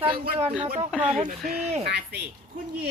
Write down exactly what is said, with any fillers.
ตังค์เดือนเราต้องคาแท็กซี่คุณหญิง